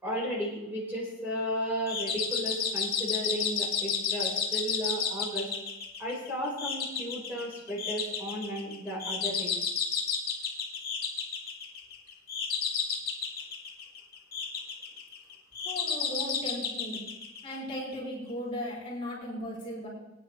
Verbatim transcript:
already, which is uh, ridiculous considering it's uh, still uh, August. I saw some cute uh, sweaters online the other day. Oh no, don't tempt me. I'm trying to be good uh, and not impulsive.